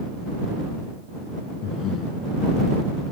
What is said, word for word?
(no speech)